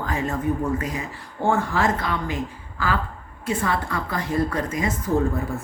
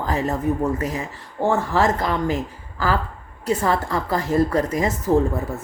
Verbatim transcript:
I love you बोलते हैं और हर काम में आपके साथ आपका हेल्प करते हैं सोल पर्पस।